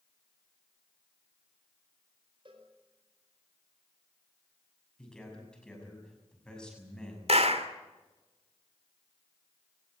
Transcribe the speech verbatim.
He gathered together the best men